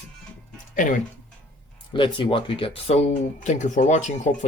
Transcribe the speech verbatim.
Anyway, let's see what we get. So thank you for watching. Hopefully